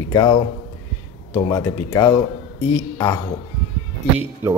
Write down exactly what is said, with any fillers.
picado, tomate picado y ajo, y lo